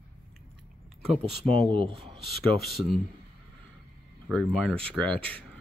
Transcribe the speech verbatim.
A couple small little scuffs and very minor scratch.